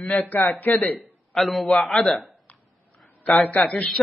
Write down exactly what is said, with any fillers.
me ka kede al mubaada ka ka